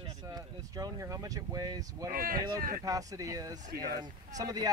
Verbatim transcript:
This, uh, this drone here, how much it weighs, what its payload capacity is, and some of the